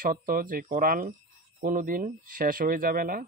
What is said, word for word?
সত্য যে কোরআন কোনোদিন শেষ হয়ে যাবে না।